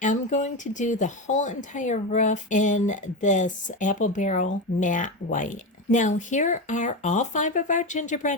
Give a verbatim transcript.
I'm going to do the whole entire roof in this apple barrel matte white. Now here are all five of our gingerbread